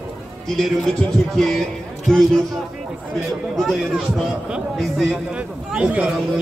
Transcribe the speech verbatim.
Dilerim bütün Türkiye'ye duyulur ve bu dayanışma bizi o karanlığı